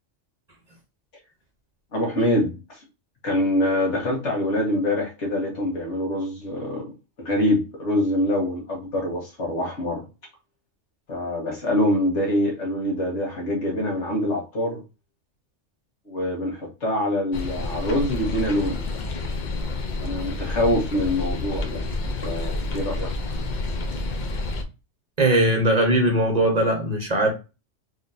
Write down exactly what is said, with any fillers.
أبو حميد، كان دخلت على الولاد امبارح كده لقيتهم بيعملوا رز آه، غريب، رز ملون أخضر وأصفر وأحمر. فبسألهم ده إيه؟ قالوا لي ده ده حاجات جايبينها من عند العطار وبنحطها على ال- على الرز بيدينا لون. أنا متخوف من الموضوع ده، فإيه رأيك؟ إيه ده غريب الموضوع ده، لا مش عارف.